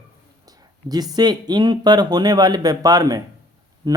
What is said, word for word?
जिससे इन पर होने वाले व्यापार में